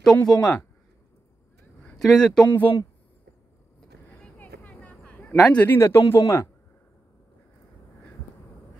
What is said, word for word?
东风啊，这边是东风，南子令的东风啊。